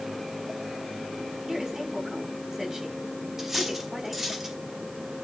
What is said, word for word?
"Here is a full call," said she. "Take it, why thank you."